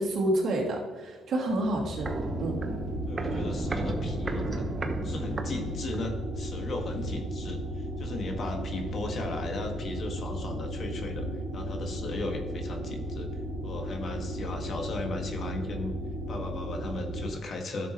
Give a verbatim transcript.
酥脆的，就很好吃。嗯，对，我觉得蛇的皮很是很紧致，那蛇肉很紧致，就是你把皮剥下来，然后皮是爽爽的、脆脆的，然后它的蛇肉也非常紧致。我还蛮喜欢，小时候还蛮喜欢跟爸爸妈妈他们就是开车